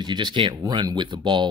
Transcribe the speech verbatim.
You just can't run with the ball.